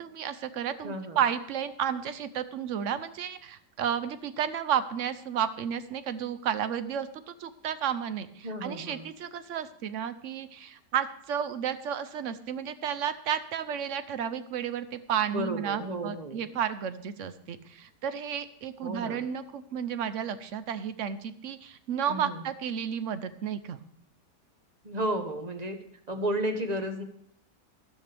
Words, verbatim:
तुम्ही असं करा, हां, तुमची हां. पाईपलाईन आमच्या शेतातून जोडा. म्हणजे अ, म्हणजे पिकांना वापण्यास वाप येण्यास नाही का, जो कालावधी असतो तो चुकता कामा नये. हां, आणि हां, हां. शेतीचं कसं असते ना, की आजचं, उद्याचं असं नसते. म्हणजे त्याला त्या-त्या वेळेला ठराविक वेळेवर ते पाणी म्हणा बरोबर. हो, किंवा हो. हे फार गरजेचं असते. तर हे एक हो ना. उदाहरण खूप म्हणजे माझ्या लक्षात आहे. त्यांची ती न हं, मागता हं. केलेली मदत नाही का. हो, हो. म्हणजे अ, बोलण्याची गरज